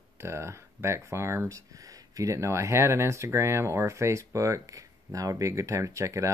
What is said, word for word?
uh, Back Farms. If you didn't know I had an Instagram or a Facebook, now would be a good time to check it out.